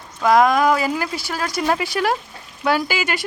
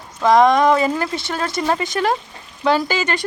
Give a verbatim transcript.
Wow, ఎన్ని ఫిష్లు చూడు, చిన్న ఫిష్లు. బంటి చూసి